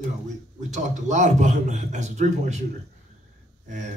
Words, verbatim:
you know, we, we talked a lot about him as a three-point shooter. And